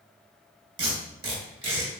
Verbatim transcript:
(no speech)